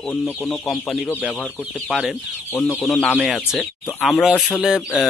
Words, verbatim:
অন্য কোনো কোম্পানিরও ব্যবহার করতে পারেন, অন্য কোনো নামে আছে। তো আমরা আসলে